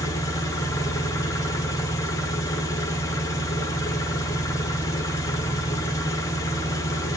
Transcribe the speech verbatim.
(no speech)